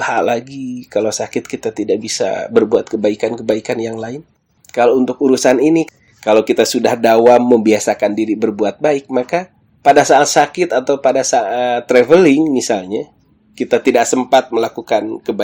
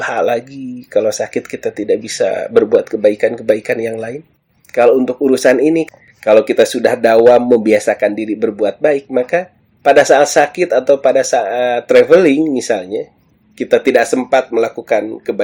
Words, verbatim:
hak lagi kalau sakit kita tidak bisa berbuat kebaikan-kebaikan yang lain. Kalau untuk urusan ini, kalau kita sudah dawam membiasakan diri berbuat baik, maka pada saat sakit atau pada saat traveling misalnya, kita tidak sempat melakukan kebaikan